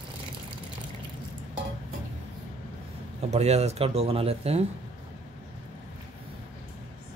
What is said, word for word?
अब बढ़िया से इसका डो बना लेते हैं।